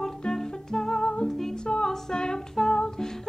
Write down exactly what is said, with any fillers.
wordt er verteld, iets zoals zij op het veld.